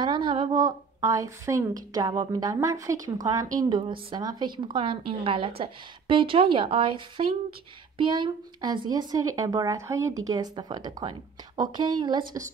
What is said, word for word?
دارن همه با I think جواب میدن. من فکر میکنم این درسته، من فکر میکنم این غلطه. به جای I think بیایم از یه سری عبارتهای دیگه استفاده کنیم. Okay, let's